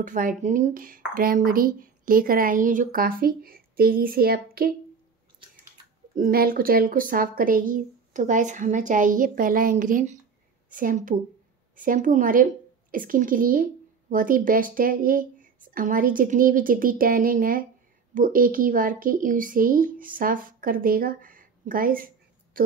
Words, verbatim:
Whitening remedy लेकर आई हूँ जो काफ़ी तेज़ी से आपके मैल कुचैल को साफ़ करेगी। तो गाइस हमें चाहिए पहला इंग्रेडिएंट शैम्पू। शैम्पू हमारे स्किन के लिए बहुत ही बेस्ट है। ये हमारी जितनी भी जितनी टैनिंग है वो एक ही बार के यूज़ से ही साफ़ कर देगा गाइस।